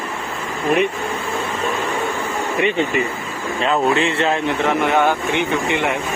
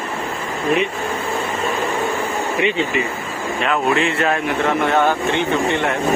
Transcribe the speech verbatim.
उडी three fifty ह्या उडी ज्या आहेत मित्रांनो, या थ्री फिफ्टीला आहेत.